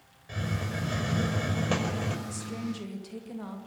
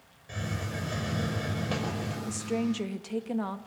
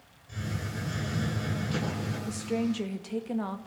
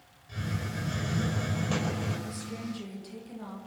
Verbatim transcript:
The stranger had taken off